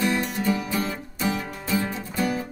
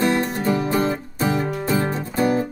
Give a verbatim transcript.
(no speech)